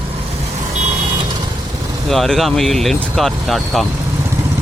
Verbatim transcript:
அருகாமையில் Lenskart dot com